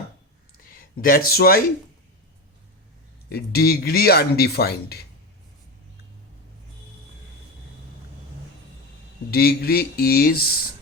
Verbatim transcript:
that's why degree undefined, degree is